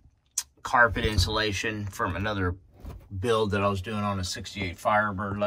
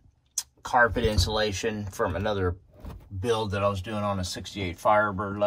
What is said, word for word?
carpet insulation from another build that I was doing on a sixty-eight Firebird